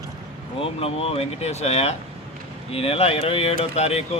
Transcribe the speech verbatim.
ఓం నమో వెంకటేశాయ. ఈ నెల ఇరవై ఏడో తారీఖు